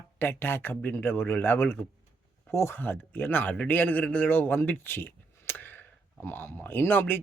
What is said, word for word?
Heart attack அப்படின்ற ஒரு லெவலுக்கு போகாது. ஏன்னா ஆல்ரெடி எனக்கு ரெண்டு தடவை வந்துடுச்சு. ஆமாம் ஆமாம் இன்னும் அப்படி